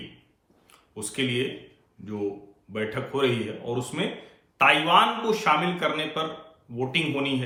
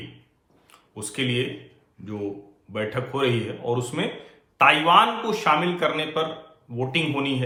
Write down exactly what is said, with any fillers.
उसके लिए जो बैठक हो रही है और उसमें ताइवान को शामिल करने पर वोटिंग होनी है।